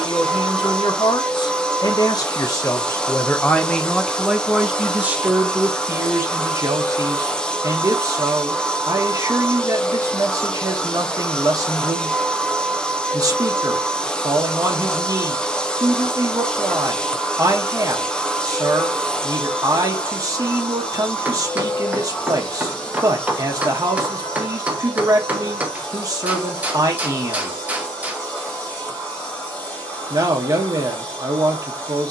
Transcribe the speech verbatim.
Your hands on your hearts, and ask yourselves whether I may not likewise be disturbed with fears and jealousies, and if so, I assure you that this message has nothing lessened me. The speaker, falling on his knee, prudently replied, I have, sir, neither eye to see nor tongue to speak in this place, but as the house is pleased to direct me, whose servant I am. Now, young man, I want to close